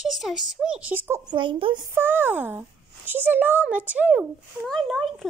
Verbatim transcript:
She's so sweet. She's got rainbow fur. She's a llama too. And I like